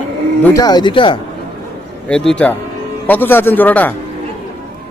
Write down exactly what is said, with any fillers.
দুইটা এই দুইটা এই দুইটা কত চাচ্ছেন জোড়াটা?